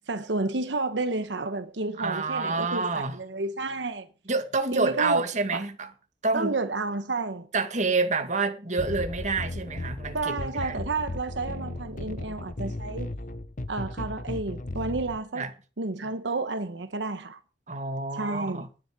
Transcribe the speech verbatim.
สัดส่วนที่ชอบได้เลยค่ะเอาแบบกินหอ๋ออมแค่ไหนก็คือใส่เลยใช่หยดต้องทีหยดเอานี้พอใช่ไหมอ่ะต้องต้องหยดเอาใช่ จะเทแบบว่าเยอะเลยไม่ได้ใช่ไหมคะมันได้เก็บไม่ได้ใช่แต่ถ้าเราใช้ประมาณพันมลอาจจะใช้เอ่อคาราเอยวานิลาสักอ่ะหนึ่งช้อนโต๊ะอะไรอย่างเงี้ยก็ได้ค่ะอ๋อใช่